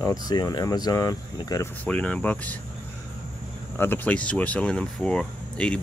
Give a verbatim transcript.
I would say on Amazon, I got it for forty-nine bucks. Other places were selling them for eighty